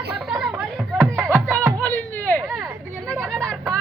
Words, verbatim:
என்னடா